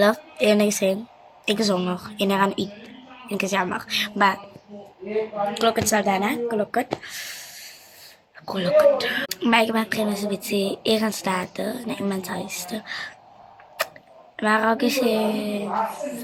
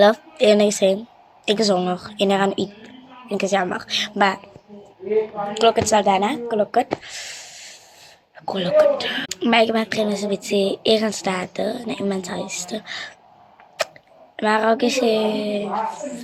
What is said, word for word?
Dat en ik zei, ik zondag in een eat in kesamak. Ba, kloket sagana, kloket, kloket. Maar ik ben een beetje eerst staten, nee, mijn huis. Maar ook is